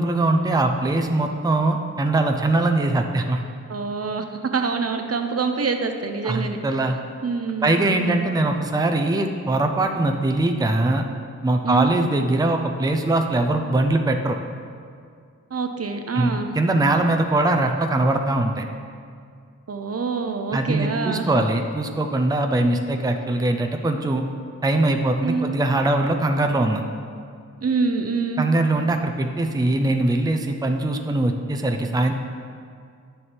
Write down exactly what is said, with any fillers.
గా ఉంటే ఆ ప్లేస్ మొత్తం చెండాలం చెండాలం చేసేస్తాయనమాట. ఓహ్! అవునవును. కంపు కంపు చేసేస్తాయి నిజంగానే. అస్సల హ్మ్. పైగా ఏంటంటే నేనొకసారి పొరపాటున తెలీక మా హ్మ్. కాలేజీ దగ్గర ఒక ప్లేస్‌లో అసలెవరు బండ్లు పెట్టరు. ఓకే. ఆ! హ్మ్. కింద నేల మీద కూడా రెట్టలు కనబడతా ఉంటాయి. ఓహ్! అది ఓకే. నేను ఆ! చూసుకోవాలి. చూసుకోకుండా బై మిస్టేక్ యాక్చువల్‌గా ఏంటంటే కొంచెం టైం అయిపోతుంది. హ్మ్. కొద్దిగా హడావుడిలో కంగారులో ఉన్నా. హ్మ్. హ్మ్. కంగారులో ఉండి అక్కడ పెట్టేసి నేను వెళ్ళేసి పని చూసుకొని వచ్చేసరికి సాయం